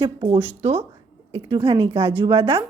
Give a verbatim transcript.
পোস্ত, একটুখানি কাজু বাদাম